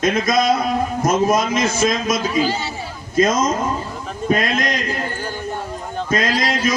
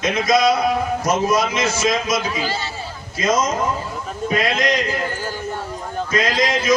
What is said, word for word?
इनका भगवान ने स्वयं वध की। क्यों? पहले पहले जो